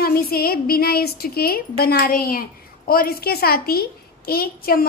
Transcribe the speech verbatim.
हम इसे बिना ईस्ट के बना रहे हैं और इसके साथ ही एक चम्मच